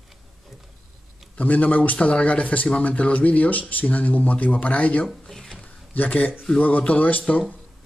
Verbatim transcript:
También no me gusta alargar excesivamente los vídeos, si no hay ningún motivo para ello, ya que luego todo esto